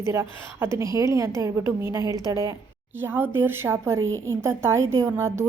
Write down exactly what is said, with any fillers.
ಇದ್ದೀರಾ ಅದನ್ನ ಹೇಳಿ ಅಂತ ಹೇಳ್ಬಿಟ್ಟು ಮೀನಾ ಹೇಳ್ತಾಳೆ. ಯಾವ ದೇವ್ರ ಶಾಪ ರೀ, ಇಂಥ ತಾಯಿ ದೇವ್ರನ್ನ ದೂರ